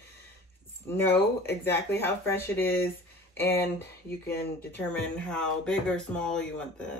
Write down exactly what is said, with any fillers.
know exactly how fresh it is, and you can determine how big or small you want the